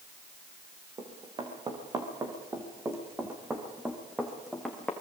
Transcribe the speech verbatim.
(no speech)